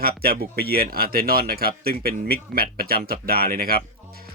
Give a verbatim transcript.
ครับจะบุกไปเยือนอาร์เซนอลนะครับซึ่งเป็นมิกซ์แมตช์ประจำสัปดาห์เลยนะครับ